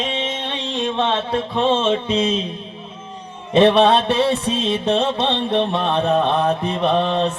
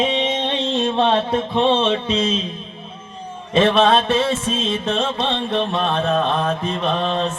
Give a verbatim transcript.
વાત ખોટી એવા દેશી દબંગ મારા દિવસ